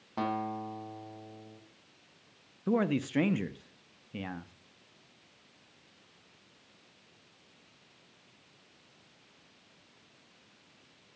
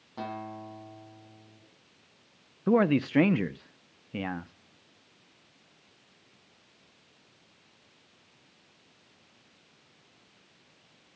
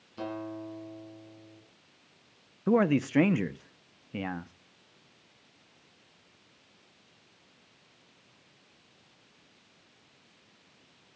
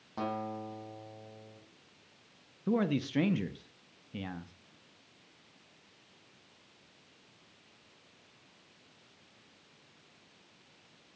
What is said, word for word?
Who are these strangers? He asked.